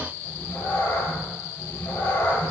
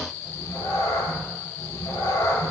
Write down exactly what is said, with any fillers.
(no speech)